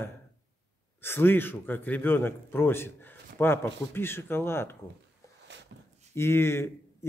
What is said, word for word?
слышу, как ребенок просит: папа, купи шоколадку. И